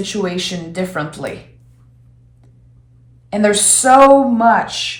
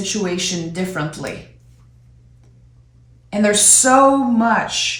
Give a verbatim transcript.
situation differently. And there's so much